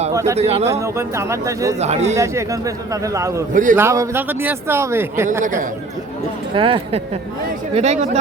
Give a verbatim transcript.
আমার চাষে এখান থেকে তাদের লাভ হবে লাভ হবে তাহলে নিয়ে আসতে হবে এটাই করতে